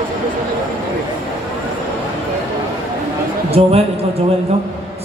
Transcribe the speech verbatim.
Joel, ikaw Joel, ikaw.